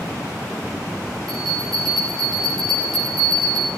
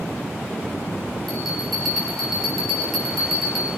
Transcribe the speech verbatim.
(no speech)